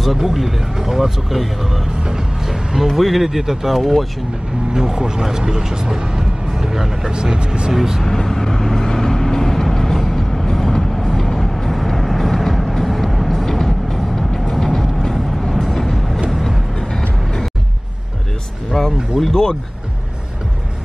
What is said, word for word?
Загуглили Палац Украина, да. Но выглядит это очень неухоженно, я скажу честно. Реально как Советский Союз. Ресторан Бульдог.